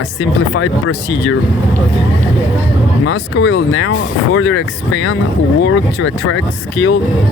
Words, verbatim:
A simplified procedure. Moscow will now further expand work to attract skilled